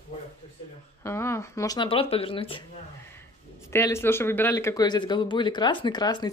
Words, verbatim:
Ой, ты вселях. А, может наоборот повернуть? Yeah. Стояли с Лешей, выбирали, какой взять, голубой или красный. Красный